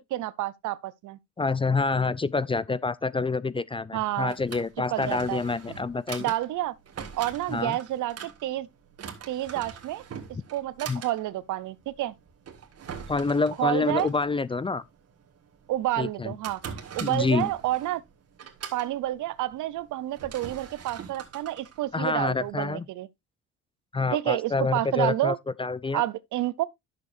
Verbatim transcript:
के ना पास्ता आपस में। अच्छा, हाँ हाँ, चिपक जाते हैं पास्ता, कभी कभी देखा है मैंने। हाँ हाँ, चलिए चिपक पास्ता डाल जाता दिया है। मैंने, अब बताइए। डाल दिया। और ना हाँ। गैस जला के तेज तेज आंच में इसको मतलब खौलने दो पानी, ठीक है। खोल मतलब खौल खोलने मतलब जाए, उबालने दो ना। उबालने ठीक है। दो, हाँ। उबल जी। जाए और ना पानी उबल गया, अब ना जो हमने कटोरी भर के पास्ता रखा है ना, इसको इसी में हाँ हाँ, डाल दो रखा है। उबलने के लिए। हाँ, ठीक है, पास्ता इसको भर के पास्ता जो डाल दो। रखा है उसको डाल दिया। अब इनको